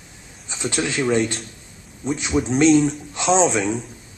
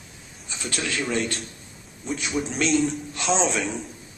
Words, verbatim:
a fertility rate which would mean halving